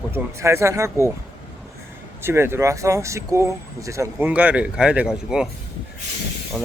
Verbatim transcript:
좀 살살 하고 집에 들어와서 씻고 이제 전 본가를 가야 돼가지고